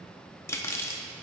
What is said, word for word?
(no speech)